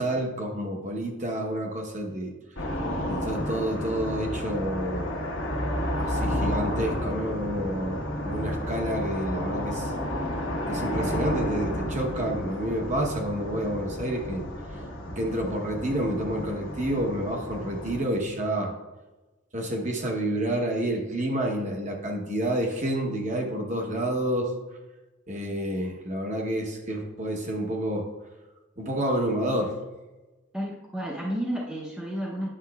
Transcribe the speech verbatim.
cosmopolita, una cosa que está todo, todo hecho así gigantesco, ¿no? Una escala que la verdad que es, es impresionante, te, te choca. A mí me pasa cuando voy a Buenos Aires que, que entro por Retiro, me tomo el colectivo, me bajo en Retiro y ya, ya se empieza a vibrar ahí el clima y la, la cantidad de gente que hay por todos lados. Eh, la verdad que, es, que puede ser un poco, un poco abrumador. Tal cual. A mí eh, yo he ido a algunas